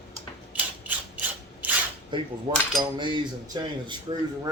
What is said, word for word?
People's worked on these and changed the screws around.